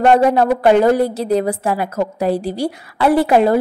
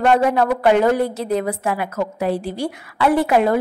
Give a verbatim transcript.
ಇವಾಗ ನಾವು ಕಳ್ಳೋಲಿಗಿ ದೇವಸ್ಥಾನಕ್ಕೆ ಹೋಗ್ತಾ ಇದೀವಿ. ಅಲ್ಲಿ ಕಳ್ಳೋಲಿ